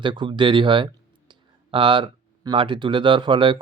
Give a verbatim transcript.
খুব দেরি হয় আর মাটি তুলে দেওয়ার ফলে